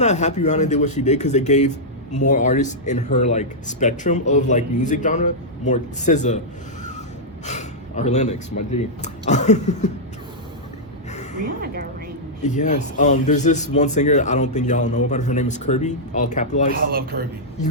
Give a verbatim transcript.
not happy Rihanna did what she did because it gave more artists in her like spectrum of like music genre more S Z A or Lennox, my G. Rihanna got range. Yes. Um. There's this one singer I don't think y'all know about her. Her name is Kirby. All capitalized. I love Kirby. You